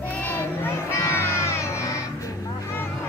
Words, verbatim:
เป็นประชา